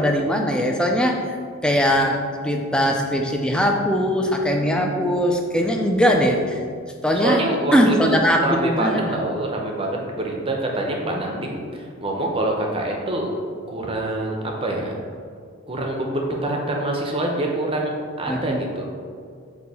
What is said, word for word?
dari mana ya? Soalnya kayak cerita skripsi dihapus, H K M dihapus, kayaknya enggak deh. Soalnya saudara aku rame banget tahu, rame banget di berita katanya Pak Nadiem ngomong kalau K K N tuh kurang apa ya? Kurang berputaran mahasiswa aja, kurang ada gitu.